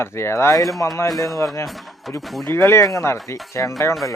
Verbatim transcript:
നടത്തി. ഏതായാലും വന്നതല്ലേ എന്ന് പറഞ്ഞ് ഒരു പുലികളി അങ്ങ് നടത്തി. ചെണ്ടയുണ്ടല്ലോ